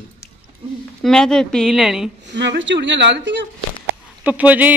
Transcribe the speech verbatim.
मैं तो पी लेनी। मैं बस चूड़ियां ला दी पप्पो जी।